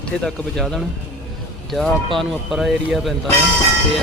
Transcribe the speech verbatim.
ਇੱਥੇ ਤੱਕ ਪਹੁੰਚਾ ਦੇਣ ਜਾਂ ਆਪਾਂ ਨੂੰ ਅੱਪਰ ਏਰੀਆ ਪੈਂਦਾ ਹੈ ਤੇ